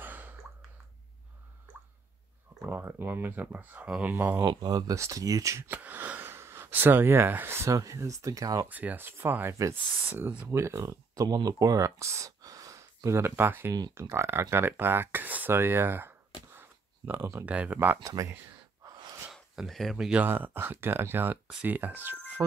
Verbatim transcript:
Right, when we get back home, I'll upload this to YouTube. So yeah, so here's the Galaxy S five. It's, it's the one that works. We got it back in, like, I got it back, so yeah. The other gave it back to me. And here we got, got a Galaxy S five.